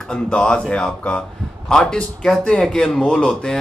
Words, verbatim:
अंदाज है आपका। आर्टिस्ट कहते हैं कि अनमोल होते हैं,